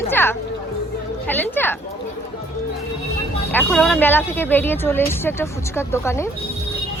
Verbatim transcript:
এখন আমরা মেলা থেকে বেরিয়ে চলে এসেছি একটা ফুচকার দোকানে।